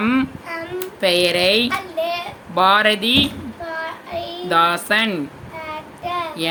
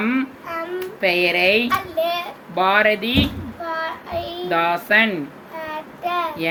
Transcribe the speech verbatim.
பெயரை பாரதி தாசன்